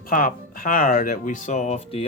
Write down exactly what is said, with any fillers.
pop higher that we saw off the